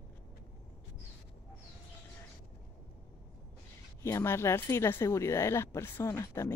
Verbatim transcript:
Y amarrarse y la seguridad de las personas también.